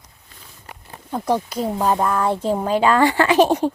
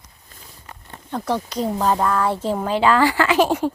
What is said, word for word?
แล้วก็เก่งบ่ได้เก่งไม่ได้